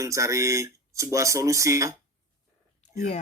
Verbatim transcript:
mencari sebuah solusi. Iya.